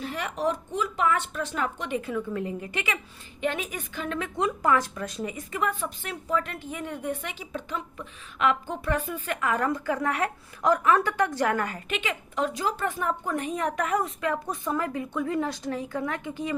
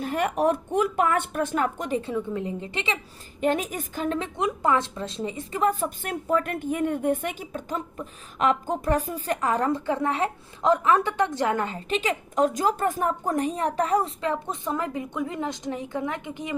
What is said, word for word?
है और कुल पांच प्रश्न आपको देखने को मिलेंगे, ठीक है। यानी इस खंड में कुल पांच प्रश्न है। इसके बाद सबसे इम्पोर्टेंट ये निर्देश है कि प्रथम आपको प्रश्न से आरंभ करना है और अंत तक जाना है, ठीक है। और जो प्रश्न आपको नहीं आता है उस पर आपको समय बिल्कुल भी नष्ट नहीं करना है, क्योंकि ये